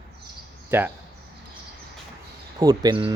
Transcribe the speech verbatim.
จะพูดเป็น